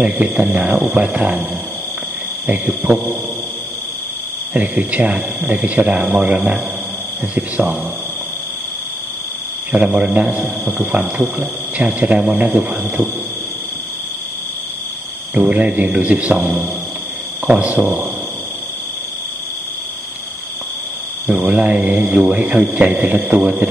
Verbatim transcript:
นั่นคือตัณหาอุปาทานนั่นคือภพนั่นคือชาตินั่นคือชรามรณะนั่นสิบสองชรามรณะก็คือความทุกข์แล้วชาติชรามรณะคือความทุกข์ดูได้เรียงดูสิบสองข้อโซ่ดูไล่ดูให้เข้าใจแต่ละตัว